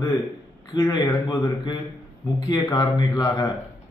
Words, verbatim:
கீழே இறங்குவதற்கு முக்கிய காரணிகளாக